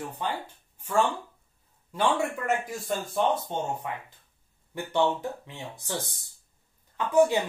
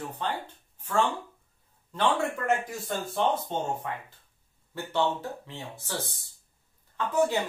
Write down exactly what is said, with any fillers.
sporophyte from non-reproductive cells of sporophyte without meiosis. Apogamy